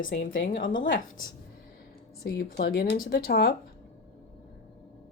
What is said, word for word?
The same thing on the left. So you plug in into the top,